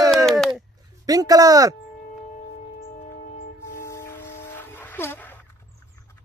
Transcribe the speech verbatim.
Pink colour.